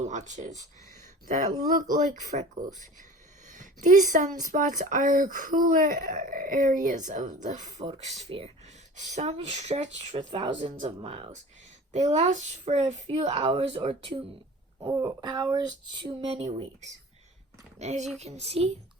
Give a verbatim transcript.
blotches that look like freckles. These sunspots are cooler areas of the photosphere. Some stretch for thousands of miles. They last for a few hours or two or hours to many weeks. As you can see,